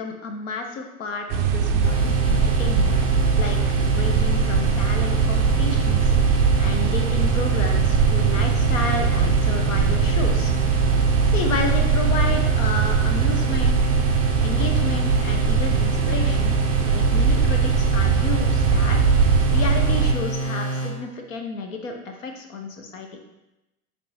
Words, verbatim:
become a massive part of this modern entertainment, like ranging from talent competitions and dating programs to lifestyle and survival shows. See, while they provide uh, amusement, engagement, and even inspiration, like many critics argue that reality shows have significant negative effects on society.